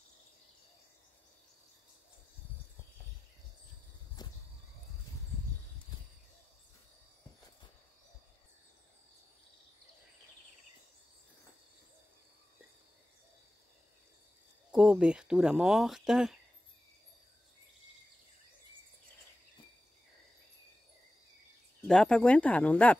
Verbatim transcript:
Cobertura morta. Dá para aguentar, não dá?